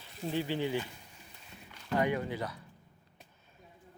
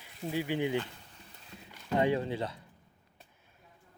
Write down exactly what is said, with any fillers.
hindi binili. Ayaw nila.